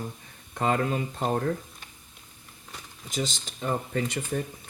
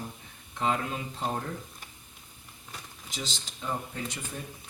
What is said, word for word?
cardamom powder, just a pinch of it